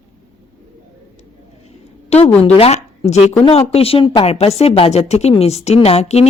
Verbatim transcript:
তো বন্ধুরা, যে কোনো অকেশন পারপাসে বাজার থেকে মিষ্টি না কিনে